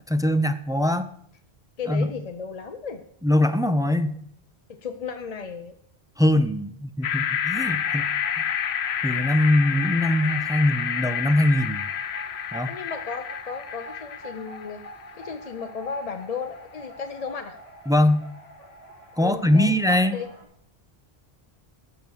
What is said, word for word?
trò chơi âm nhạc có cái đấy uh, thì phải lâu lắm rồi. Lâu lắm rồi. Chục năm này hơn. Từ năm những năm hai nghìn, đầu năm hai nghìn. Đó. Nhưng mà có có có cái chương trình cái chương trình mà có vào bản đô cái gì ca sĩ giấu mặt à? Vâng. Có Khởi My này.